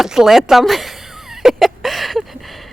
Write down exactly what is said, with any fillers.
котлетам.